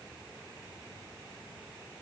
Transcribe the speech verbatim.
(no speech)